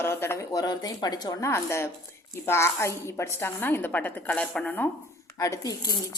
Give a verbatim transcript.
ஒரு தடவை ஒரு ஒருத்தையும் படித்தோன்னா அந்த இப்போ ஆ இ படிச்சிட்டாங்கன்னா இந்த பட்டத்துக்கு கலர் பண்ணணும். அடுத்து இக்கிங்கி